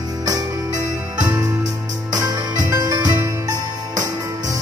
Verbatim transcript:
(no speech)